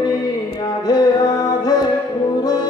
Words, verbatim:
आधे आधे पूरे